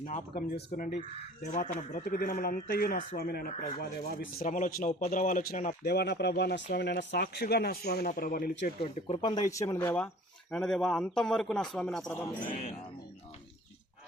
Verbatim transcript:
జ్ఞాపకం చేసుకునండి దేవా. తన బ్రతుకు దినములంతయు నా స్వామి నాయన ప్రభా దేవా, శ్రమలు వచ్చిన ఉపద్రవాలు వచ్చిన నా దేవా నా ప్రభా నా స్వామి నాయన సాక్షిగా నా స్వామి నా ప్రభా నిలిచేటువంటి కృపను దయచేయమని దేవా నాయన దేవా, అంతం వరకు నా స్వామి నా ప్రభా.